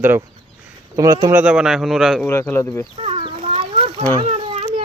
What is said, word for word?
দাঁড়াও, তোমরা তোমরা যাবা না এখন, ওরা ওরা খেলা দিবে। হ্যাঁ